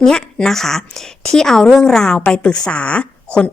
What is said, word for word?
เนี้ยนะคะที่เอาเรื่องราวไปปรึกษาคน